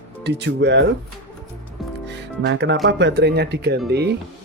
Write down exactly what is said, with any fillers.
dijual. Nah, kenapa baterainya diganti?